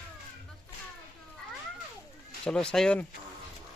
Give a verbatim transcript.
চলো সায়ন।